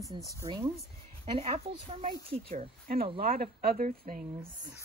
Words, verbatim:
and strings, and apples for my teacher, and a lot of other things.